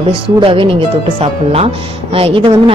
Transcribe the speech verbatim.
அப்படியே சூடாவே நீங்க தொட்டு சாப்பிடலாம். இதை வந்து